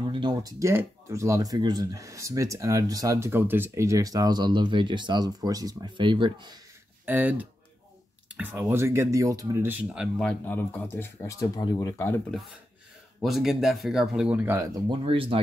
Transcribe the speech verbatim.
I don't really know what to get. There was a lot of figures in Smith, and I decided to go with this A J Styles. I love A J Styles, of course, he's my favorite. And if I wasn't getting the Ultimate Edition, I might not have got this figure. I still probably would have got it, but if I wasn't getting that figure, I probably wouldn't have got it. The one reason I